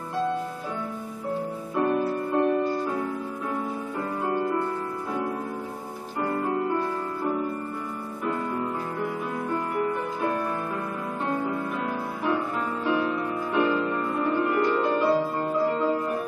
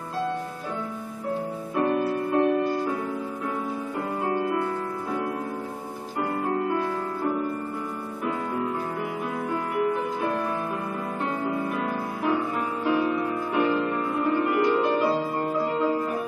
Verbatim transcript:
(no speech)